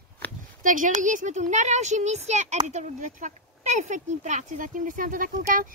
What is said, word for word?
Takže lidi, jsme tu na dalším místě, editor odvedl fakt perfektní práci zatím, když se na to tak koukám.